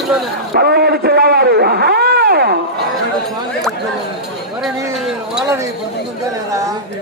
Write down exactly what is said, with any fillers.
పల్లవాడి చిన్నవారు వాళ్ళది